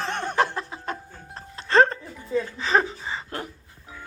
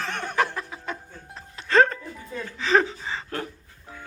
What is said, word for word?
เจ็ด